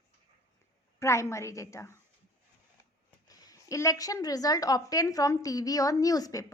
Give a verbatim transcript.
primary data. Election result obtained from T V or newspaper.